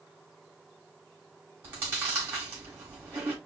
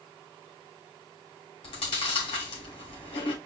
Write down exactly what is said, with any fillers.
(no speech)